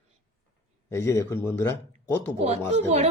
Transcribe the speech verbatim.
এই যে দেখুন বন্ধুরা, কত বড় মাছ।